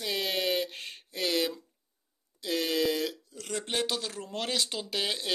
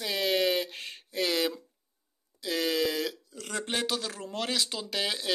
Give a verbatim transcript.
eh, eh, eh, repleto de rumores donde